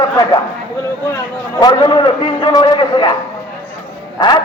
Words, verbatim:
টাকা কয়জন হলো? তিনজন হয়ে গেছে গা। হ্যাঁ,